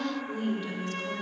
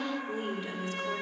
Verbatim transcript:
Weed underscore